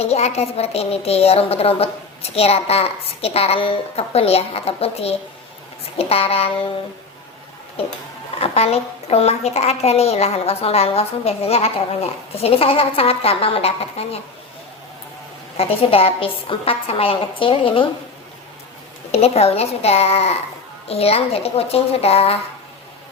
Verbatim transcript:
Ini ada seperti ini di rumput-rumput sekirata sekitaran kebun ya, ataupun di sekitaran apa nih rumah kita ada nih lahan kosong lahan kosong biasanya ada banyak. Di sini saya sangat, sangat gampang mendapatkannya. Tadi sudah habis empat sama yang kecil ini. Ini baunya sudah hilang, jadi kucing sudah